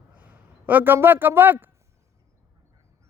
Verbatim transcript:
Uh, come back, come back.